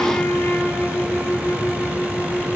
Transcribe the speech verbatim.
(no speech)